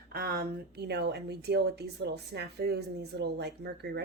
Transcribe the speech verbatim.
um, you know, and we deal with these little snafus and these little like Mercury